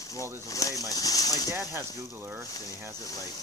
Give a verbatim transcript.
Well, there's a way. My my dad has Google Earth, and he has it like